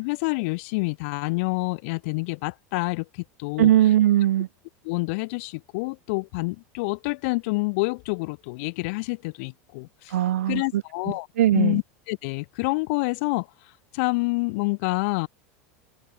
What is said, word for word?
회사를 열심히 다녀야 되는 게 맞다." 이렇게 또 음. 조언도 해 주시고 또 반 또 어떨 때는 좀 모욕적으로 또 얘기를 하실 때도 있고. 아 그래서 그러시군요. 음 네. 네네. 그런 거에서 참 뭔가